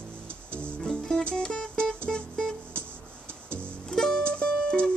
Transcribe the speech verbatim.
(no speech)